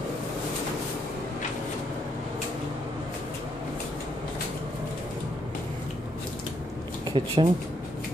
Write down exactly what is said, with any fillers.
Kitchen.